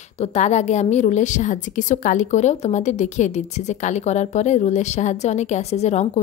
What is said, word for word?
তো তার আগে আমি রুলের সাহায্যে কিছু কালি করেও তোমাদের দেখিয়ে দিচ্ছি যে কালি করার পরে রুলের সাহায্যে অনেকে আছে যে রং